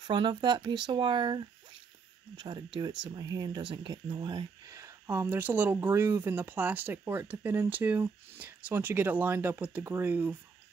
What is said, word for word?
front of that piece of wire. I'll try to do it so my hand doesn't get in the way. Um, there's a little groove in the plastic for it to fit into. So once you get it lined up with the groove,